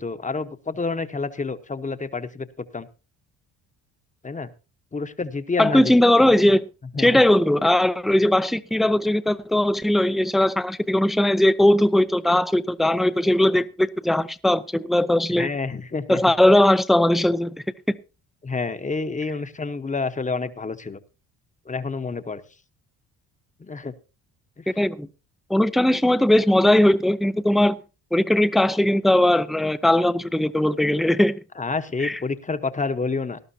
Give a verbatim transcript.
তো আরো কত ধরনের খেলা ছিল, সবগুলাতে পার্টিসিপেট করতাম, তাই না? পুরস্কার জিতি আর আমরা তুই চিন্তা করো, ওই যে সেটাই বন্ধু। আর ওই যে বার্ষিক ক্রীড়া প্রতিযোগিতা তো ছিলই, এছাড়া সাংস্কৃতিক অনুষ্ঠানে যে কৌতুক হইতো, নাচ হইতো, গান হইতো, সেগুলো দেখতে দেখতে যে হাসতাম, সেগুলো তো আসলে হ্যাঁ স্যারেরাও হাসতো আমাদের সাথে সাথে। হ্যাঁ, এই এই অনুষ্ঠানগুলো আসলে অনেক ভালো ছিল, মানে এখনো মনে পড়ে। সেটাই বন্ধু। অনুষ্ঠানের সময় তো বেশ মজাই হইতো, কিন্তু তোমার পরীক্ষা টরীক্ষা আসলে কিন্তু আবার আহ, কালঘাম ছুটে যেত বলতে গেলে। আর সেই পরীক্ষার কথা আর বলিও না।